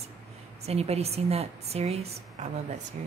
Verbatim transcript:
Has anybody seen that series? I love that series.